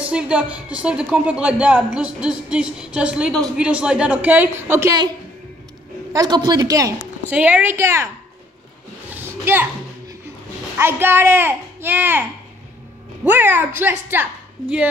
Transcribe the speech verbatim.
Just leave the just leave the comment like that. Just just just just leave those videos like that, okay? Okay. Let's go play the game. So here we go. Yeah. I got it. Yeah. We're all dressed up. Yeah.